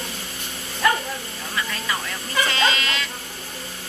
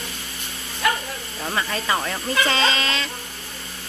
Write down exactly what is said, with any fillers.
Mặt hơi tội không biết cha.